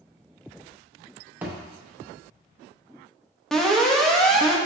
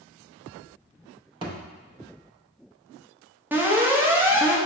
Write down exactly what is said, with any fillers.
(no speech)